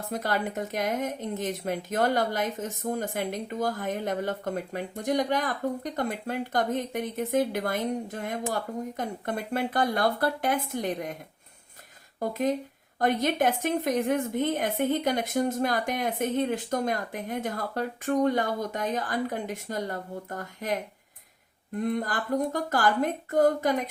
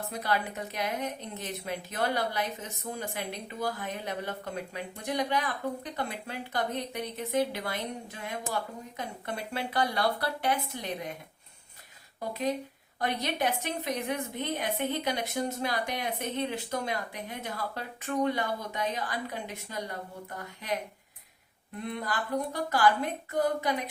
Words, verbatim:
में कार्ड निकल के आया है engagement. Your love life is soon ascending to a higher level of commitment. मुझे लग रहा है आप लोगों के कमिटमेंट का भी एक तरीके से डिवाइन जो है वो आप लोगों के कमिटमेंट का, लव का टेस्ट ले रहे हैं। Okay okay? और ये टेस्टिंग फेजेस भी ऐसे ही कनेक्शंस में आते हैं, ऐसे ही रिश्तों में आते हैं जहां पर ट्रू लव होता है या अनकंडीशनल लव होता है। आप लोगों का कार्मिक कनेक्शन